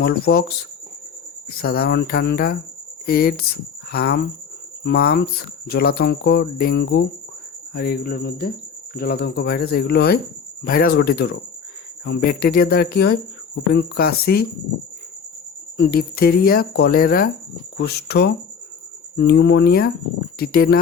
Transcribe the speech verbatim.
Smallpox, সাধারণ ঠান্ডা, AIDS, হাম, মাম্পস, জলাতঙ্ক, ডেঙ্গু, আর এগুলোর মধ্যে জলাতঙ্ক ভাইরাস, এগুলো হয় ভাইরাস গঠিত রোগ। এবং ব্যাকটেরিয়ার দ্বারা কী হয়? উপিং, কাশি, ডিপথেরিয়া, কলেরা, কুষ্ঠ, নিউমোনিয়া, টিটেনাস,